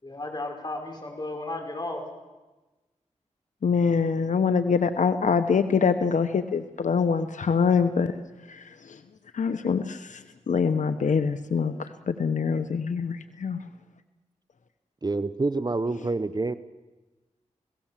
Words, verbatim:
Yeah, I gotta cop me some love when I get off. Man, I want to get up. I, I did get up and go hit this blunt one time, but I just want to lay in my bed and smoke. But the Nero's in here right now. Yeah, the kids in my room playing the game.